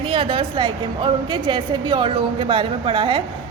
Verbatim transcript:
any others like him, और उनके जैसे भी और लोगों के बारे में पढ़ा है